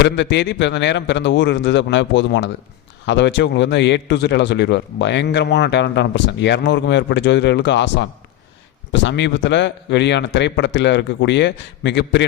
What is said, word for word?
பிறந்த தேதி, பிறந்த நேரம், பிறந்த ஊர் இருந்தது அப்படின்னா போதுமானது. அதை வச்சு உங்களுக்கு வந்து ஏ டு ஜெட் எல்லாம் சொல்லிடுவார். பயங்கரமான டேலண்டான பர்சன். இரநூறுக்கும் மேற்பட்ட ஜோதிடர்களுக்கு ஆசான். இப்போ சமீபத்தில் வெளியான திரைப்படத்தில் இருக்கக்கூடிய மிகப்பெரிய